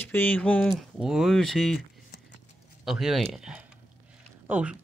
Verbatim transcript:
People, where is he? Oh, here he is. Oh,